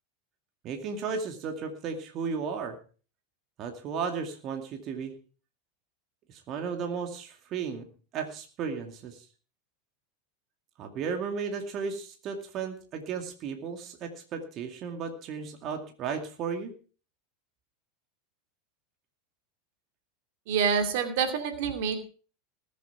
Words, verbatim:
Making choices that reflect who you are, not who others want you to be, is one of the most freeing experiences. Have you ever made a choice that went against people's expectation but turns out right for you? Yes, I've definitely made